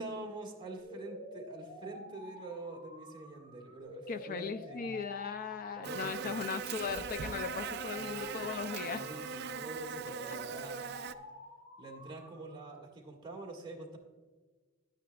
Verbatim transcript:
estábamos al frente, al frente de, lo, de Wisin y Yandel. Pero ¡qué felicidad! No, esa es una suerte que no le pasa a todo el mundo todos los días. La entrada como la, las que comprábamos, no sé, costaba